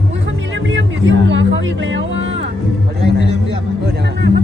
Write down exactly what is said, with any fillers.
อุ้ยเขามีเลี่ยมๆอยู่ที่หัวเขาอีกแล้วอ่ะเขาเรียกเลี่ยมๆเออเดี๋ยว